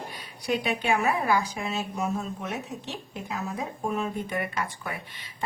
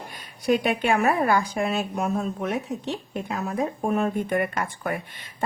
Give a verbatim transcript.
সেটাকে আমরা রাসায়নিক বন্ধন বলে থাকি। এটা আমাদের অণুর ভিতরে কাজ করে।